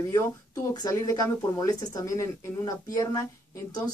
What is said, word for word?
vio, tuvo que salir de cambio por molestias también en, en una pierna, entonces